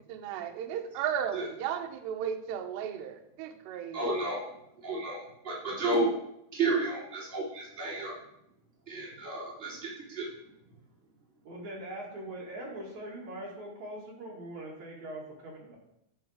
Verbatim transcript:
tonight, and it's Yeah. early. Y'all didn't even wait till later. Good Oh gravy. no. Oh no. But but Joe, carry on. Let's open this thing up and uh, let's get to cook. Well, then, after what Edward said, we might as well close the room. We want to thank y'all for coming